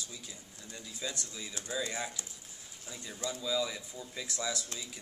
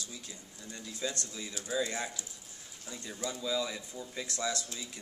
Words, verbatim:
this weekend. And then defensively, they're very active. I think they run well. They had four picks last week.